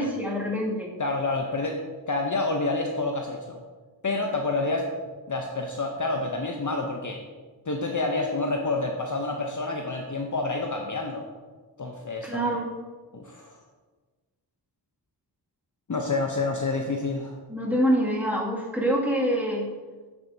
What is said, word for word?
Sí, de repente. Claro, claro, cada día olvidarías todo lo que has hecho, pero te acordarías de las personas. Claro, pero también es malo porque tú te quedarías con unos recuerdos del pasado de una persona que con el tiempo habrá ido cambiando. Entonces, claro. Uf. No sé, no sé, no sé, difícil. No tengo ni idea. Uf, creo que